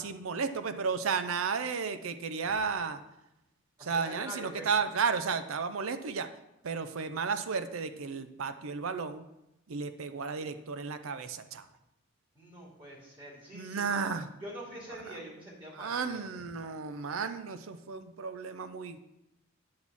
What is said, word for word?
así molesto, pues, pero, o sea, nada de que quería, o sea, dañar, sino que estaba, claro, o sea, estaba molesto y ya. Pero fue mala suerte de que él pateó el balón y le pegó a la directora en la cabeza, chavo. No puede ser, sí. Nah. Yo no fui ese día, yo me sentía mal. Ah, no, mano, eso fue un problema muy